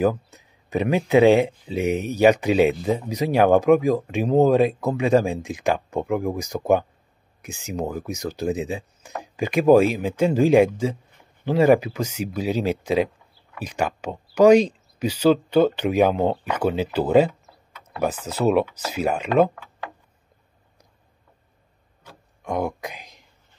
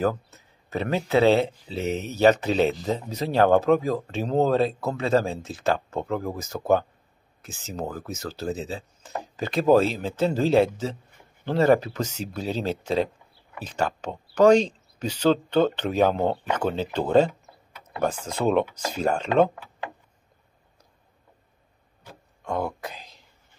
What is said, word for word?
per mettere le, gli altri led bisognava proprio rimuovere completamente il tappo, proprio questo qua che si muove qui sotto, vedete? Perché poi mettendo i led non era più possibile rimettere il tappo. Poi più sotto troviamo il connettore, basta solo sfilarlo. Ok,